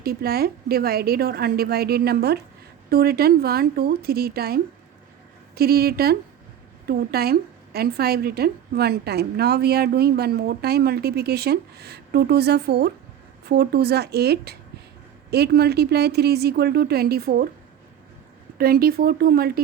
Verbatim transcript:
multiply divided or undivided number. two written one, two, three time, three written two time and five written one time. Now we are doing one more time multiplication. two twos are four, four twos are eight, eight multiply three is equal to twenty-four, twenty-four to multiply